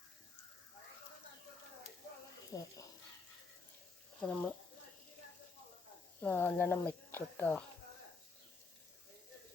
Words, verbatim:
നമ്മൾ നാലെണ്ണം വെച്ചു കേട്ടോ.